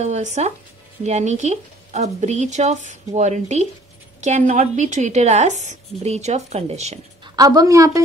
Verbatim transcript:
versa, यानी कि a breach of warranty cannot be treated as breach of condition. अब हम यहाँ पे